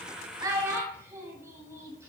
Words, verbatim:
I actually need